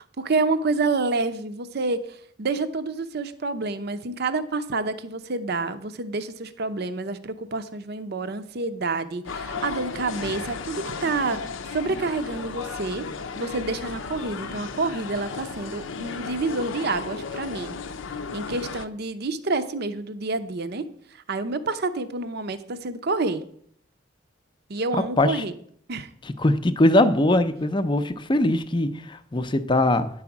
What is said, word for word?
Porque é uma coisa leve, você deixa todos os seus problemas. Em cada passada que você dá, você deixa seus problemas, as preocupações vão embora, a ansiedade, a dor de cabeça, tudo que tá sobrecarregando você, você deixa na corrida. Então a corrida ela tá sendo um divisor de águas pra mim. Em questão de de estresse mesmo do dia a dia, né? Aí o meu passatempo no momento tá sendo correr. E eu amo Rapaz, correr. que, coi- que coisa boa, que coisa boa. Fico feliz que você tá